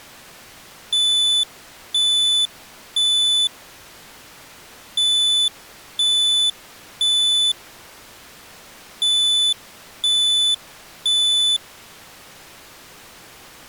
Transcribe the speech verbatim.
(no speech)